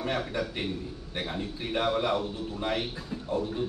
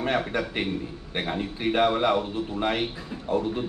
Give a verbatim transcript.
අපිටත් එන්නේ. දැන් අනිත් ක්‍රීඩාවල අවුරුදු තුනයි අවුරුදු